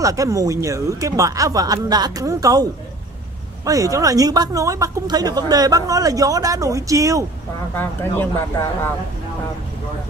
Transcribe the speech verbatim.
là cái mùi nhự, cái bã và anh đã cắn câu. Bác hiểu cháu là như bác nói, bác cũng thấy được vấn đề. Bác nói là gió đã đuổi chiều. Nhưng mà